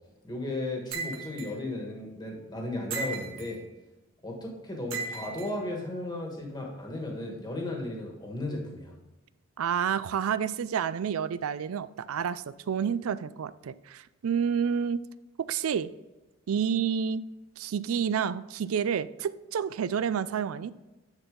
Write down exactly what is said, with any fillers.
요게 주 목적이 열이 내는, 나는 게 아니라고 했는데 어떻게 너무 과도하게 사용하지만 않으면은 열이 날 일은 없는 제품이야. 아, 과하게 쓰지 않으면 열이 날 리는 없다. 알았어. 좋은 힌트가 될 것 같아. 음, 혹시 이 기기나 기계를 특정 계절에만 사용하니?